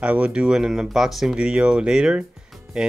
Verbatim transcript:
I will do an unboxing video later.